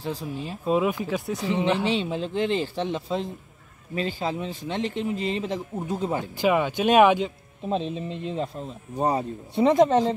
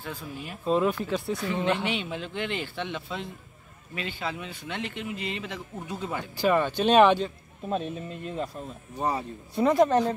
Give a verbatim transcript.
से सुननी है और फिक्र से सुनूंगा। नहीं नहीं मतलब कि रेख्ता लफ्ज़ मेरे ख्याल में सुना, लेकिन मुझे ये नहीं पता उर्दू के बारे में। अच्छा चलें, आज तुम्हारे इल्म में ये इजाफा हुआ। वाह जी, सुना था पहले?